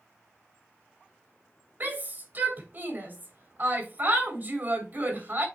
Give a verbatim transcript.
Mister Penis, I found you a good hut.